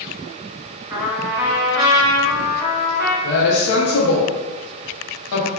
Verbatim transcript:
That is sensible.